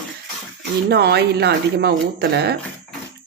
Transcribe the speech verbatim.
இன்னும் ஆயிலெலாம் அதிகமாக ஊற்றலை.